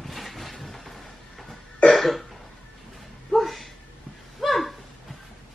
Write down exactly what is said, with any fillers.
Push.